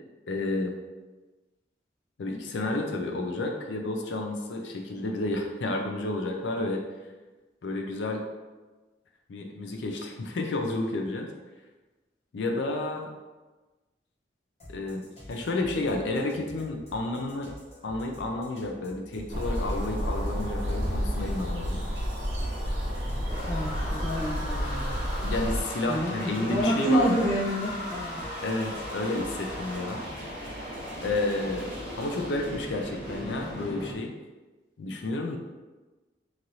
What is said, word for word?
Ee, tabii iki senaryo tabii olacak. Ya dost canlısı şekilde bize yardımcı olacaklar ve böyle güzel bir müzik eşliğinde yolculuk yapacağız. Ya da e, ya şöyle bir şey geldi. El hareketimin anlamını anlayıp anlamayacakları, bir tehdit olarak algılayıp algılamayacakları konusunda inanıyorum. Yani silah, yani elinde bir şey var. Evet, öyle hissettim ya. Ee, ama çok garipmiş gerçekten ya, böyle bir şey. Düşünüyorum.